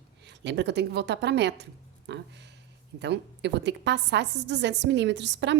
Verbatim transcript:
Lembra que eu tenho que voltar para metro, tá? Então, eu vou ter que passar esses duzentos milímetros para